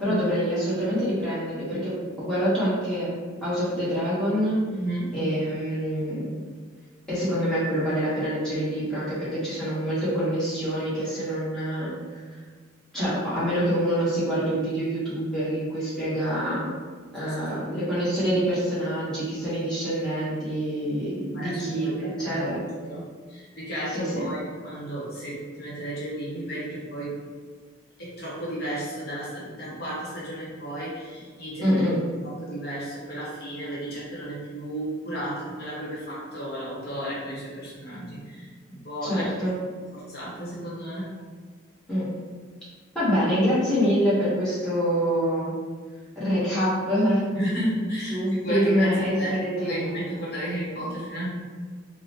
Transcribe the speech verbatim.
Però dovrei assolutamente riprenderli, perché ho guardato anche House of the Dragon, Mh-mh. ehm, e secondo me quello vale la pena leggere il libro, anche perché ci sono molte connessioni che se non cioè, a meno che uno non si guardi un video YouTube in cui spiega, ehm, le connessioni dei personaggi, chi sono i discendenti, Beh, di chi, assolutamente, eccetera. giusto. Più che Sì, altro sì. poi quando se ti metti a leggere i libri vedi che poi è troppo diverso dalla sta da quarta stagione in poi inizia a diventare Mh-mh. troppo diverso e poi alla fine vedi già che non è più curato come l'avrebbe fatto l'autore con i suoi personaggi. Un po' le cose Certo. forzate secondo me. Mh. Va bene, grazie mille per questo recap su Figurati, Prima di grazie a te. essere Magari ti TV. metto a guardare Harry Potter finalmente.